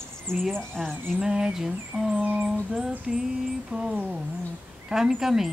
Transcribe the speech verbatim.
We uh, imagine all the people. Karmicamente.